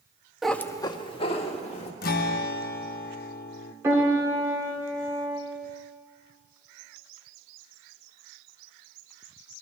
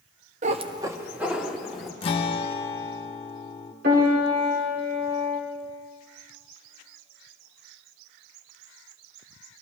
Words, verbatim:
(no speech)